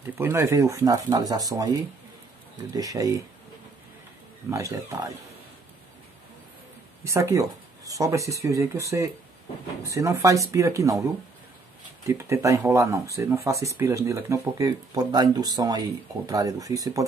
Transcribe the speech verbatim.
Depois nós vemos na finalização aí, eu deixo aí mais detalhe. Isso aqui, ó, sobra esses fios aí que você, você não faz espira aqui não, viu? Tipo, tentar enrolar não, você não faça espiras nele aqui não, porque pode dar indução aí contrária do fio, você pode